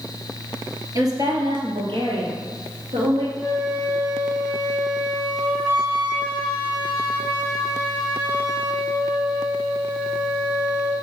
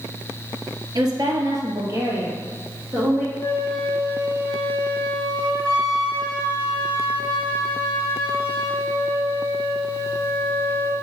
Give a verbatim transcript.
It was bad enough in Bulgaria, but when we...